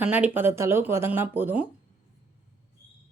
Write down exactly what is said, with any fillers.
கண்ணாடி பதத்த அளவுக்கு வதங்கினா போதும்.